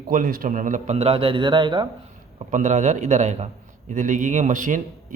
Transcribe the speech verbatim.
Equal instalment, मतलब पंद्रह हज़ार इधर आएगा और पंद्रह हज़ार इधर आएगा। इधर लिखेंगे मशीन